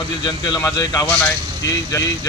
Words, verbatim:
जनतेला माझं एक आव्हान आहे की